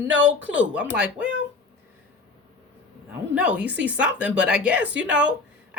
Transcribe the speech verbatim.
no clue. I'm like, well, I don't know. He sees something, but I guess, you know,